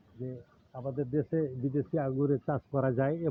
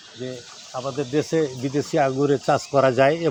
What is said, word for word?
যে আমাদের দেশে বিদেশি আঙ্গুরের চাষ করা যায়।